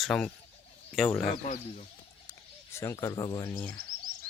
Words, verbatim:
આશ્રમ કેવું લાગે? શંકર ભગવાનની